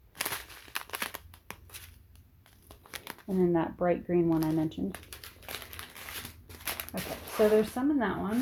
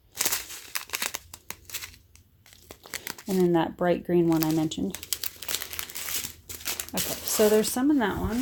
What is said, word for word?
And then that bright green one I mentioned. Okay, so there's some in that one.